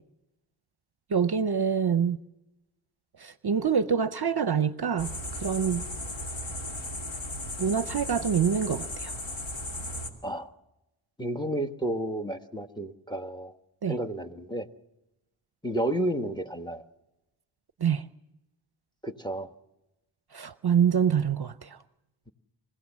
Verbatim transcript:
여기는 인구 밀도가 차이가 나니까 그런 문화 차이가 좀 있는 것 같아요. 아, 인구 밀도 말씀하시니까 네. 생각이 났는데, 이 여유 있는 게 달라요. 네. 그쵸? 완전 다른 것 같아요.